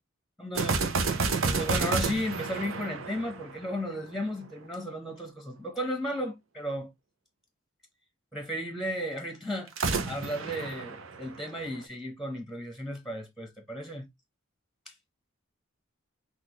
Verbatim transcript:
Ándale. Pues bueno, ahora sí empezar bien con el tema, porque luego nos desviamos y terminamos hablando de otras cosas, lo cual no es malo, pero preferible ahorita hablar de, del tema y seguir con improvisaciones para después, ¿te parece?